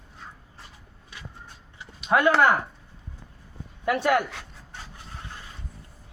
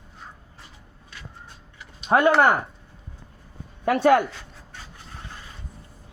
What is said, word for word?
হলো না, ক্যান্সেল।